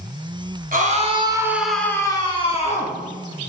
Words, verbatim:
(no speech)